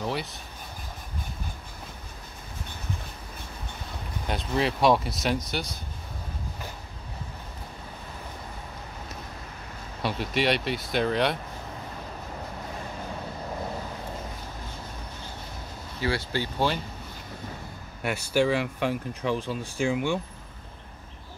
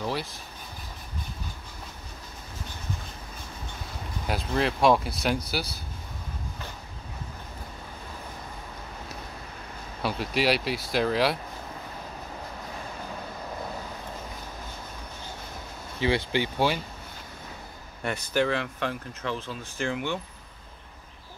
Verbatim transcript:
Always has rear parking sensors, comes with D A B stereo, U S B point, has stereo and phone controls on the steering wheel.